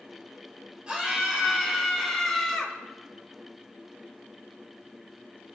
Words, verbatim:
(no speech)